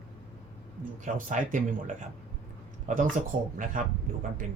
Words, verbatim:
อยู่แถวซ้ายเต็มไปหมดเลยครับเราต้องสโคปนะครับดูกันเป็น